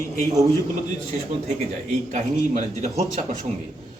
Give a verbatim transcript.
এই অভিযোগগুলো যদি শেষ পর্যন্ত থেকে যায়, এই কাহিনী মানে যেটা হচ্ছে আপনার সঙ্গে